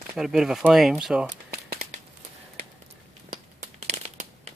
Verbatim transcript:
got a bit of a flame, so